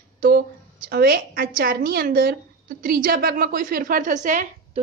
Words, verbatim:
तो हवे आ चार नी अंदर तो त्रीजा भाग में कोई फेरफार थशे?